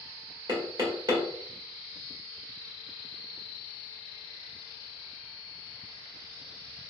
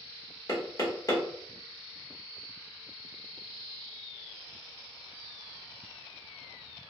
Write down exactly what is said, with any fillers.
(no speech)